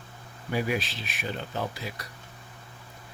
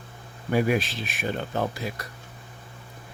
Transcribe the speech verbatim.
Maybe I should just shut up. I'll pick.